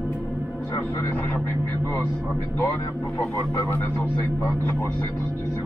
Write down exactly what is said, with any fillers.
Senhoras e senhores, sejam bem-vindos à Vitória. Por favor, permaneçam sentados com os cintos de segurança.